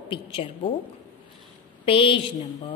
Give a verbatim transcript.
picture book, page number